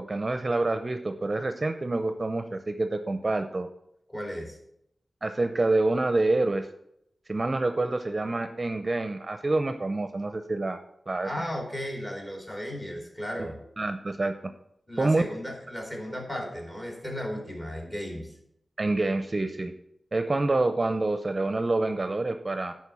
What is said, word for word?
que no sé si lo habrás visto, pero es reciente y me gustó mucho, así que te comparto. ¿Cuál es? Acerca de una de héroes. Si mal no recuerdo, se llama Endgame. Ha sido muy famosa, no sé si la... la Ah, ok, la de los Avengers, claro. Exacto, exacto. Fue La muy... segunda, la segunda parte, ¿no? Esta es la última, en Games. Endgame, sí, sí. Es cuando, cuando se reúnen los Vengadores para